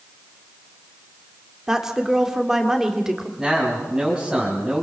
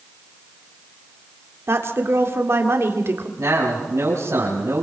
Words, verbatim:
That's the girl for my money, he declared. Now, no son, no